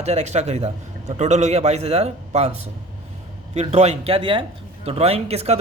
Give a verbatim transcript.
हज़ार एक्स्ट्रा खरीदा तो टोटल हो गया बाईस हज़ार पाँच सौ। फिर ड्राइंग क्या दिया है, तो ड्राइंग किसका